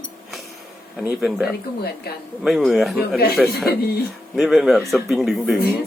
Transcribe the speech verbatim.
อันนี้เป็นแบบอันนี้ก็เหมือนกันไม่เหมือนอันนี้เป็นนี่เป็นแบบสปริงดึงดึง